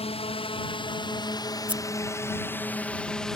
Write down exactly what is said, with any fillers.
(no speech)